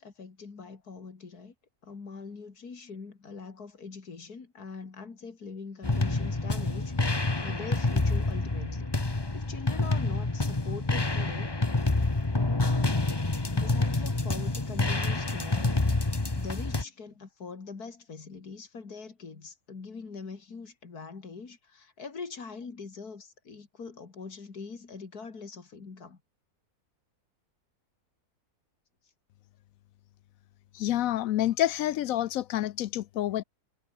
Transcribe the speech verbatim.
affected by poverty, right? Uh, malnutrition, a lack of education, and unsafe living conditions damage uh, their future ultimately. If children are not supported today, the cycle of poverty continues tomorrow. The rich can afford the best facilities for their kids, giving them a huge advantage. Every child deserves equal opportunities regardless of income. Yeah, mental health is also connected to poverty.